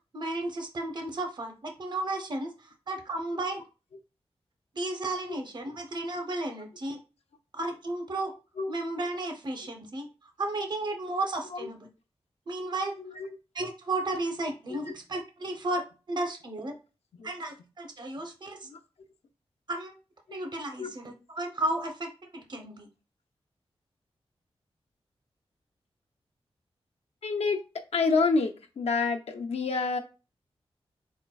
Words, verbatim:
marine system can suffer. Like innovations that combine desalination with renewable energy or improve membrane efficiency are making it more sustainable. Meanwhile, wastewater recycling, especially for industrial and agriculture use, feels underutilized given how effective it can be. find it ironic that we are